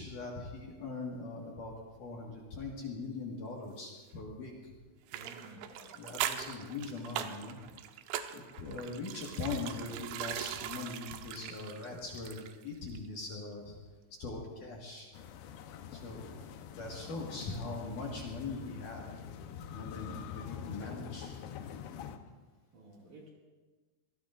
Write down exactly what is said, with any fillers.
that he earned uh, about four hundred twenty million dollars per week. That was a huge amount. It uh, reached a point where he lost money because uh, rats were eating his uh, stored cash. So that shows how much money he had and then he managed.